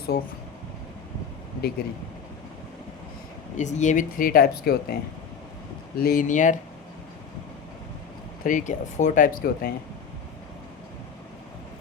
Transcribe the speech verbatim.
Of degree. इस ये भी थ्री टाइप्स के होते हैं, लीनियर थ्री क्या फोर टाइप्स के होते हैं।